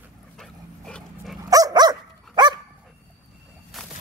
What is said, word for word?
(no speech)